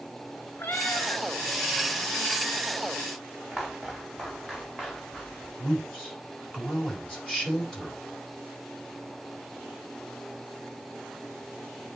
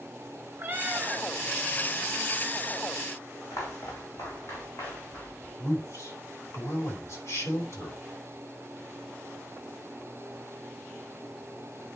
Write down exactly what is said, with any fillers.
Roofs, dwellings, shelter.